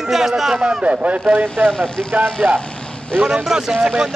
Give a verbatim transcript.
Testa. Traiettoria interna, si cambia. Colombrosi in seconda